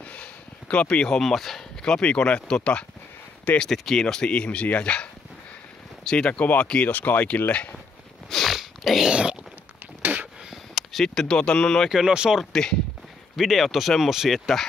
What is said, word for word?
klapihommat, klapikone tota, testit kiinnosti ihmisiä ja siitä kovaa kiitos kaikille. Sitten tuota, no, no, no sortti videot on semmosia, että